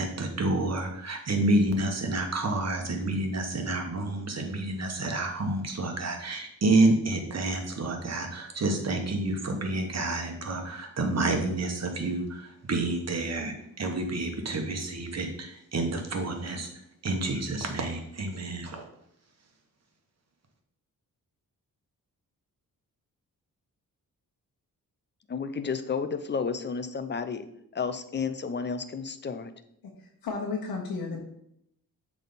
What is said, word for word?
at the door and meeting us in our cars and meeting us in our rooms and meeting us at our homes, Lord God, in advance, Lord God. Just thanking you for being God and for the mightiness of you being there, and we be able to receive it in the fullness. In Jesus' name, amen. And we can just go with the flow. As soon as somebody else ends, someone else can start. Father, we come to you in the